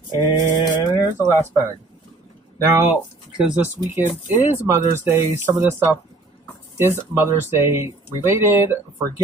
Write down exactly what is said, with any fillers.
And there's the last bag. Now, because this weekend is Mother's Day, some of this stuff is Mother's Day related. For